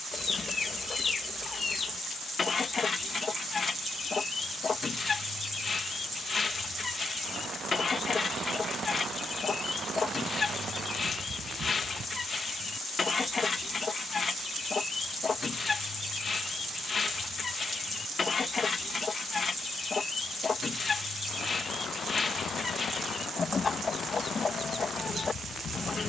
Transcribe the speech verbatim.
(no speech)